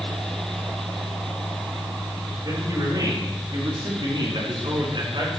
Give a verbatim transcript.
Then if we remain, we would simply mean that this program